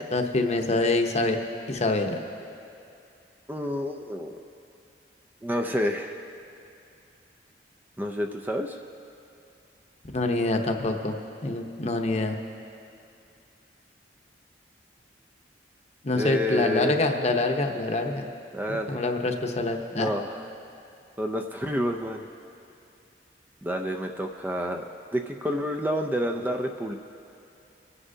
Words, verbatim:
La firmeza de Isabel, Isabela. Mm, no sé, no sé, ¿tú sabes? No, ni idea tampoco. No, ni idea. No sé, la Eh, larga, la larga, la larga. la verdad, Como la respuesta a la... no, Ah, no las tuvimos mal. Dale, me toca. ¿De qué color es la bandera de la República?